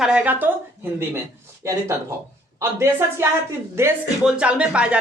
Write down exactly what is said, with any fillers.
रहेगा तो हिंदी में, यानी तद्भव। अब देशज क्या है? देश की बोलचाल में पाए जाने